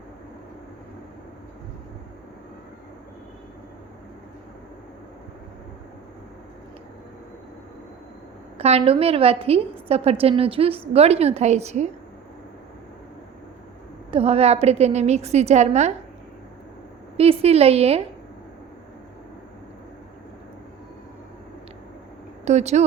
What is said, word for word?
ખાંડ ઉમેરવાથી સફરજનનું જ્યુસ ગળ્યું થાય છે. તો હવે આપણે તેને મિક્સી જારમાં પીસી લઈએ. તો જો